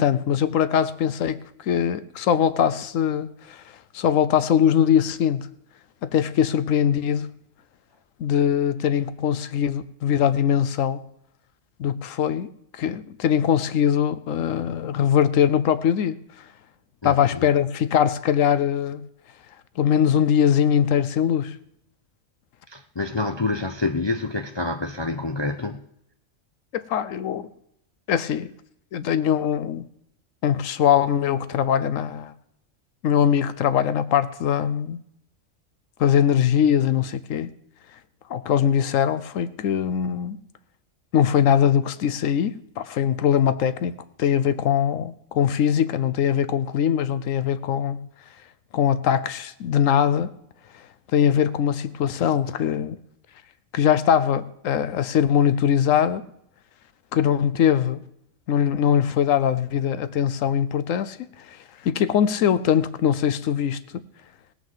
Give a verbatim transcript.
tanto, mas eu por acaso pensei que, que só voltasse, só voltasse a luz no dia seguinte. Até fiquei surpreendido de terem conseguido, devido à dimensão do que foi, que terem conseguido eh, reverter no próprio dia. Estava à espera de ficar, se calhar, eh, pelo menos um diazinho inteiro sem luz. Mas na altura já sabias o que é que se estava a passar em concreto? Epá, eu, é assim, eu tenho um, um pessoal meu que trabalha na, meu amigo que trabalha na parte da- das energias e não sei o quê. Pá, o que eles me disseram foi que hum, não foi nada do que se disse aí. Pá, foi um problema técnico, tem a ver com, com física, não tem a ver com climas, não tem a ver com, com ataques de nada. Tem a ver com uma situação que, que já estava a, a ser monitorizada, que não teve, não, lhe- não lhe foi dada a devida atenção e importância, e que aconteceu. Tanto que não sei se tu viste,